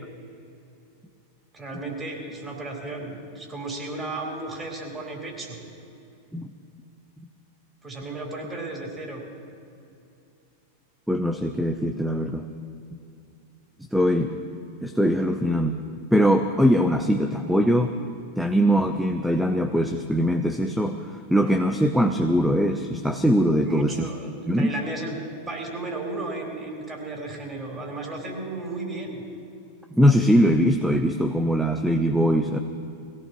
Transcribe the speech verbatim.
realmente es una operación, es como si una mujer se pone pecho. Pues a mí me lo ponen pero desde cero. Pues no sé qué decirte la verdad. Estoy, estoy alucinando. Pero, oye, aún así yo te apoyo, te animo a que en Tailandia pues experimentes eso. Lo que no sé cuán seguro es. ¿Estás seguro de todo Mucho. eso? Tailandia es el país número uno en, en cambiar de género. Además lo hacen muy bien. No sé, sí, lo he visto. He visto cómo las Ladyboys